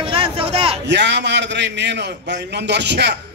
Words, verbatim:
ಯಾರು ಮಾಡಿದ್ರೆ ಇನ್ನೇನು ಇನ್ನೊಂದು ವರ್ಷ